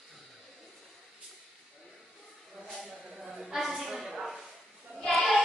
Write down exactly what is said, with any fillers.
啊，是这个。